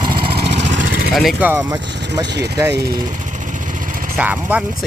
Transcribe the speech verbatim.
อันนี้ก็มามาฉีดได้สามวัน